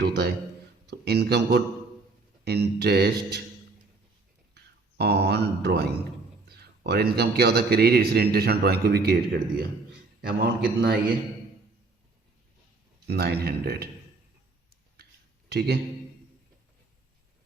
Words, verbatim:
To তাই তো income code interest on drawing और इनकम क्या होता है क्रेडिट, इसलिए इंटरेस्ट ऑन ड्राइंग को भी क्रिएट कर दिया। अमाउंट कितना है ये नाइन हंड्रेड, ठीक है।